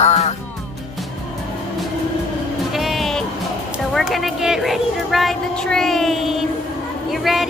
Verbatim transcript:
Okay, so we're gonna get ready to ride the train. You ready?